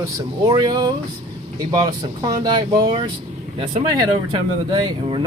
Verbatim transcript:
some Oreos. He bought us some Klondike bars. Now, somebody had overtime the other day, and we're not